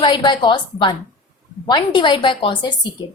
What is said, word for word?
Divide by cos one, one divide by cos है secant.